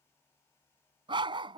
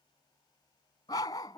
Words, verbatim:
(no speech)